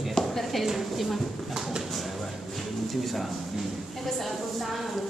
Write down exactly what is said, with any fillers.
Okay. Perché l'ultima? L'ultima sarà. E questa è la fontana.